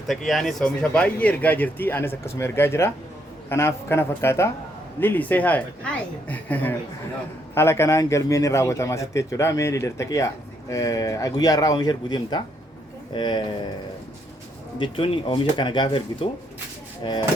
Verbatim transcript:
Taqiyaanis oomisha baay'ee ergaa jirti. Anis akkasuma ergaa jira. Kanaaf kana fakkaata. Lili, say hi. Hi. Haala kanaan galmeen raawwatamaa sitti jechuudha. Mee liidar taqiyaa guyyaa irraa oomisha erguu deemta. Jechuun oomisha kana gaafa ergitu